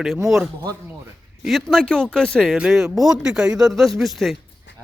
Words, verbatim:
मोर बहुत मोर है, इतना क्यों, कैसे? बहुत दिखा, इधर दस बीस थे।